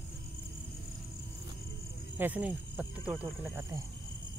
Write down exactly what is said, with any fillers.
ऐसे नहीं पत्ते तोड़ तोड़ के लगाते हैं।